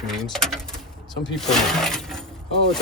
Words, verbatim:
means some people, oh, it's